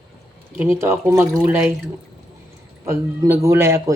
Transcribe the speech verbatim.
Ganito ako magulay. Pag nagulay ako,